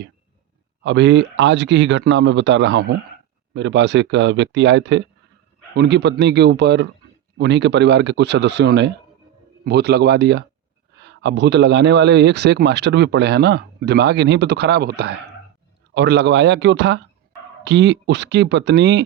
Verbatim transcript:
अभी आज की ही घटना मैं बता रहा हूँ। मेरे पास एक व्यक्ति आए थे, उनकी पत्नी के ऊपर उन्हीं के परिवार के कुछ सदस्यों ने भूत लगवा दिया। अब भूत लगाने वाले एक से एक मास्टर भी पड़े हैं ना, दिमाग इन्हीं पे तो ख़राब होता है। और लगवाया क्यों था कि उसकी पत्नी